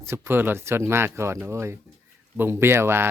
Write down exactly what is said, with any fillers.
ซุปเปอร์รถชนมากก่อนโอ้ยบงเบี้ยว่า